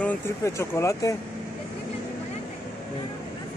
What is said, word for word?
Un triple chocolate.